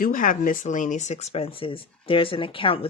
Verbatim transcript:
do have miscellaneous expenses, there's an account with